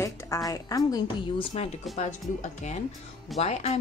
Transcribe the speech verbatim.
I am going to use my decoupage glue again. Why I am